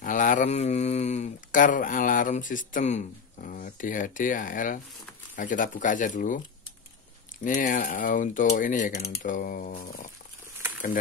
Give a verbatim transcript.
alarm car alarm system D H D A L. Nah, kita buka aja dulu. Ini uh, untuk ini ya kan, untuk